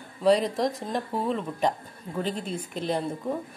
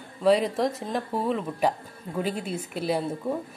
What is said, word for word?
వైరుతో చిన్న పువ్వుల బుట్ట గుడికి తీసుకెళ్లేందుకు